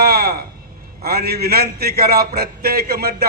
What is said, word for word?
आणि विनंती करा प्रत्येक मतदार